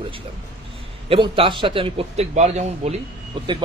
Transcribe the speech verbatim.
করেছিলাম। এবং তার সাথে আমি প্রত্যেকবার যেমন বলি প্রত্যেকবার